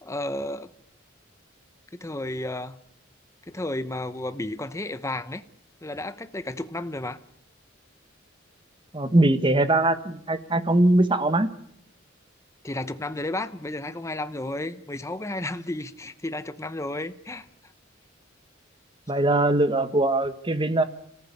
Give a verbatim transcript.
Ờ, cái thời ờ, cái thời mà Bỉ còn thế hệ vàng ấy là đã cách đây cả chục năm rồi mà. Ờ, Bỉ thế hệ vàng là hai hai không một sáu mà. Thì là chục năm rồi đấy bác, bây giờ hai không hai lăm rồi, mười sáu với hai lăm thì thì là chục năm rồi. Vậy là lựa của Kevin là